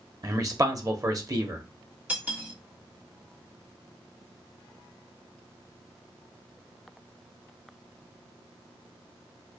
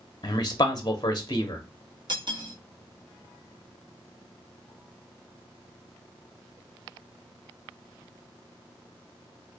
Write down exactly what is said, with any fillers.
I'm responsible for his fever.